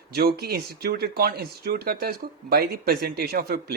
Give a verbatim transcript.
जो कि इंस्टीट्यूटेड कौन इंस्टीट्यूट करता है इसको? By the presentation of a play.